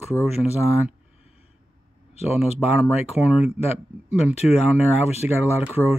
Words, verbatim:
corrosion is on. So in those bottom right corner, that them two down there obviously got a lot of corrosion.